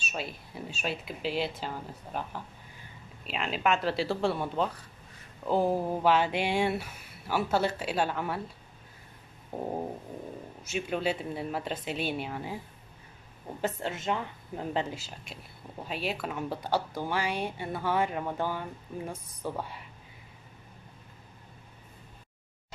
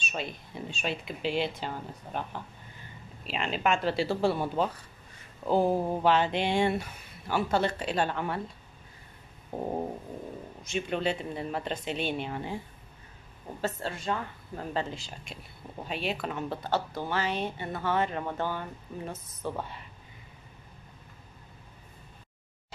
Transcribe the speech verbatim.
شوي يعني شوية كبايات يعني صراحة. يعني بعد بدي ضب المطبخ وبعدين انطلق الى العمل وجيب الاولاد من المدرسة لين يعني، وبس ارجع بنبلش اكل. وهياكم عم بتقضوا معي نهار رمضان من الصبح.